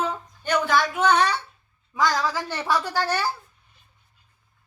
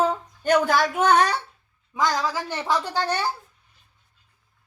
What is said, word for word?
એવું ચાલતું હે મારા વગર નહીં ફાવતું તને